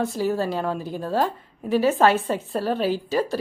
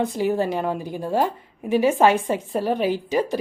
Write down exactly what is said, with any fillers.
Sleeve തന്നെയാണ് വന്നിരിക്കുന്നത്. ഇതിൻ്റെ സൈസ് എക്സൽ, റേറ്റ് ത്രീ